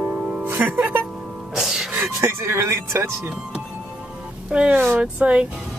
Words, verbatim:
Makes it really touchy. I know, it's like...